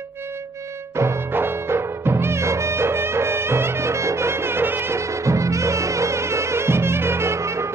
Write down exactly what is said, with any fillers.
(no speech)